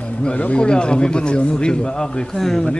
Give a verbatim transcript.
לא כל הערבים הנוצרים בארץ